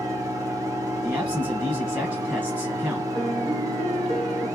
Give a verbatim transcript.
The absence of these exact tests count.